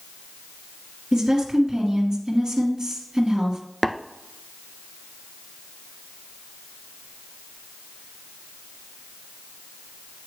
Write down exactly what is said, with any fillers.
His best companions, innocence and health.